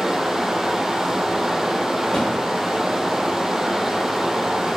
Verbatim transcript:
(no speech)